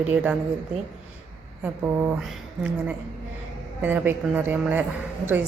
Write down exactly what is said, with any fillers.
Video ഇടാമെന്ന് കരുതി. അപ്പോൾ അങ്ങനെ എന്തിനാ പോയിക്കൊണ്ടറിയാം നമ്മളെ